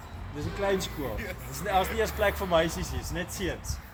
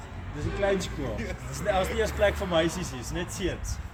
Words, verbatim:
Dis 'n klein skool. Dis nie as nie eens plek vir meisies hier, dis net seuns.